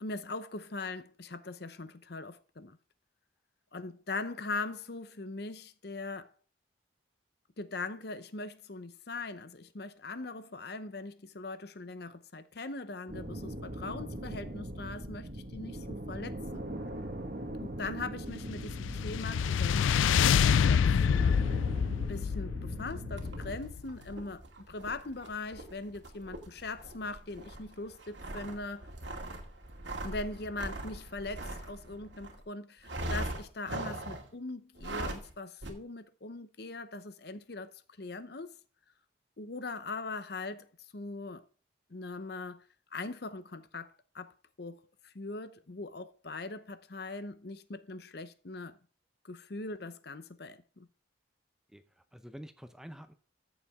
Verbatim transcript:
Und mir ist aufgefallen, ich habe das ja schon total oft gemacht. Und dann kam so für mich der Gedanke, ich möchte so nicht sein. Also, ich möchte andere, vor allem wenn ich diese Leute schon längere Zeit kenne, da ein gewisses Vertrauensverhältnis da ist, möchte ich die nicht so verletzen. Und dann habe ich mich mit diesem Thema ein bisschen befasst, also Grenzen im privaten Bereich, wenn jetzt jemand einen Scherz macht, den ich nicht lustig finde, wenn jemand mich verletzt aus irgendeinem Grund, dass ich da anders mit umgehe, und zwar so mit umgehe, dass es entweder zu klären ist oder aber halt zu einem einfachen Kontraktabbruch führt, wo auch beide Parteien nicht mit einem schlechten Gefühl das Ganze beenden. Okay. Also, wenn ich kurz einhaken